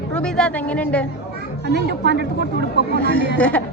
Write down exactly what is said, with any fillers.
റുബിത എങ്ങനെയുണ്ട്? അന്ന് എന്റെ ഉപ്പാന്റെ അടുത്ത് കൊടുത്തു കൊടുപ്പോ പോണാണ്ട്